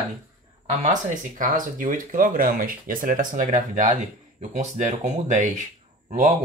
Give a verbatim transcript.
A massa nesse caso é de oito quilogramas e a aceleração da gravidade eu considero como dez. Logo,